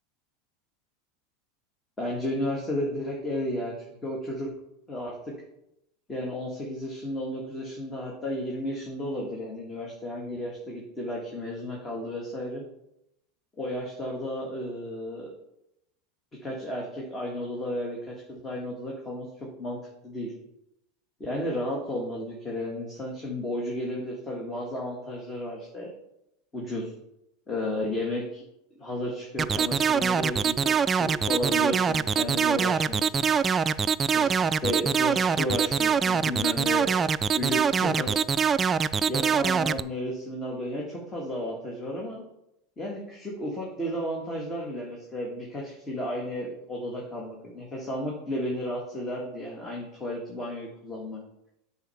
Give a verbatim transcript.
Bence üniversitede direkt ev ya. Çünkü o çocuk artık yani on sekiz yaşında, on dokuz yaşında hatta yirmi yaşında olabilir yani üniversiteye hangi yaşta gitti, belki mezuna kaldı vesaire. O yaşlarda e, birkaç erkek aynı odada veya birkaç kız aynı odada kalması çok mantıklı değil. Yani rahat olmaz bir kere, yani insan için boğucu gelebilir. Tabii bazı avantajları var, işte ucuz. Ee, yemek hazır çıkıyor sana. Olabiliyor. Nevresimini alıyor. Yani çok fazla avantajı var ama yani küçük ufak dezavantajlar bile, mesela birkaç kişiyle aynı odada kalmak, nefes almak bile beni rahatsız ederdi, yani aynı tuvaleti banyoyu kullanmak.